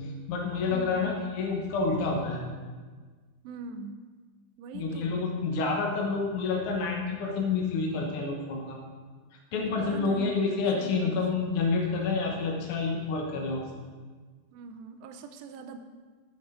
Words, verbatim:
But मुझे लग रहा है ना कि ये उसका उल्टा हो रहा है। हम्म। वही क्योंकि तो। ये लोग, ज्यादातर लोग, मुझे लगता है नाइन्टी परसेंट मिस यूज करते हैं लोग फोन का। टेन परसेंट और लोग हैं जो इसे अच्छी सबसे ज्यादा। इनकम जनरेट कर रहे हैं या फिर अच्छा वर्क कर रहे हैं उससे। हम्म हम्म, और सबसे ज्यादा